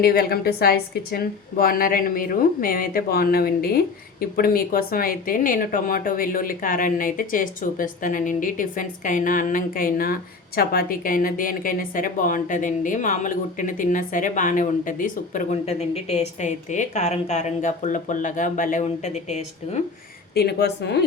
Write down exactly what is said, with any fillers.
Welcome to సాయిస్ kitchen. బాగున్నారండి మీరు? మేమైతే బాగున్నామండి. ఇప్పుడు మీకోసం అయితే నేను టొమాటో వెల్లుల్లి కారాన్ని అయితే చేసి చూపిస్తానండి. టిఫిన్స్కైనా, అన్నంకైనా, చపాతీకైనా, దేనికైనా సరే బాగుంటుందండి. మామూలుగా ఉట్టిన తిన్నా సరే బాగానే ఉంటుంది, సూపర్గా ఉంటుందండి. టేస్ట్ అయితే కారం కారంగా, పుల్ల పుల్లగా భలే ఉంటుంది టేస్ట్. దీనికోసం